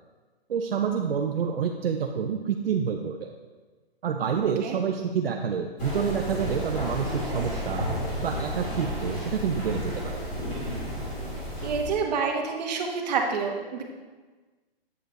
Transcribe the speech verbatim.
তো সামাজিক বন্ধন অনেকটাই তখন কৃত্রিম হয়ে পড়বে। আর বাইরে ওকে। সবাই সুখী দেখালেও ভিতরে দেখা যাবে তাদের মানসিক সমস্যা বা একাকিত্ব সেটা কিন্তু বেড়ে যেতে পারে। এই যে বাইরে থেকে সুখী থাকলেও